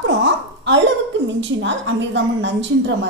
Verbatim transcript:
அப்புறம் அளவுக்கு மிஞ்சினால் அமிர்தமும் நஞ்சுன்ற மாதிரி